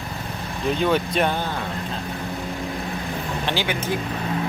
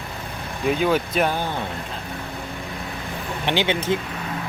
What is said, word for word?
ยั่วๆจ้าอันนี้เป็นคลิป